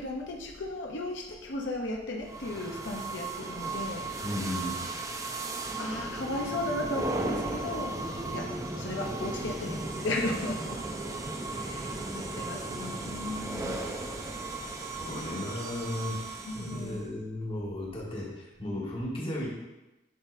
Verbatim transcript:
無天竺の用意した教材をやってねっていうスタンスでやってるので、うん、ああかわいそうだなと思うんですけど、いやそれはお家でやってねって。